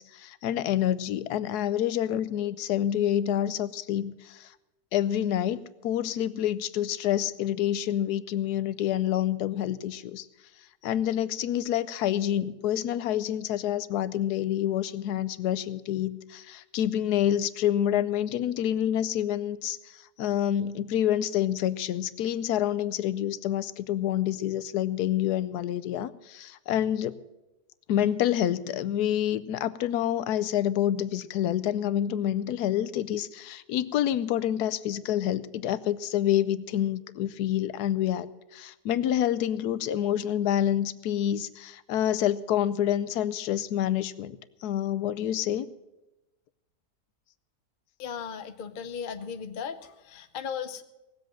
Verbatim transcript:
and energy. An average adult needs seven to eight hours of sleep every night. Poor sleep leads to stress, irritation, weak immunity, and long term health issues. And the next thing is like hygiene. Personal hygiene, such as bathing daily, washing hands, brushing teeth, keeping nails trimmed, and maintaining cleanliness events um, prevents the infections. Clean surroundings reduce the mosquito borne diseases like dengue and malaria. And mental health, we up to now I said about the physical health, and coming to mental health, it is equally important as physical health. It affects the way we think, we feel, and we act. Mental health includes emotional balance, peace, uh, self confidence, and stress management. Uh, what do you say? Yeah, I totally agree with that. And also